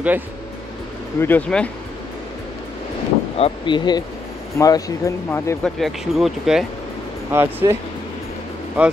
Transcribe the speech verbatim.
Guys videos में आप ये हमारा श्रीखंड महादेव का ट्रैक शुरू हो चुका है आज से।